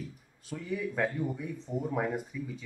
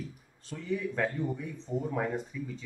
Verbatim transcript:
सो ये वैल्यू हो गई फोर माइनस थ्री विच